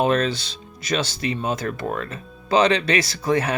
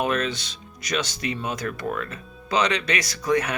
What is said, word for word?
dollars, just the motherboard. But it basically has